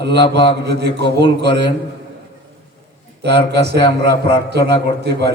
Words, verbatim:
আল্লাহ পাক যদি কবুল করেন তার কাছে আমরা প্রার্থনা করতে পারি।